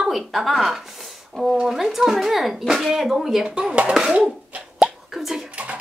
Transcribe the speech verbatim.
하고 있다가 어, 맨 처음에는 이게 너무 예쁜 거예요. 오! 깜짝이야.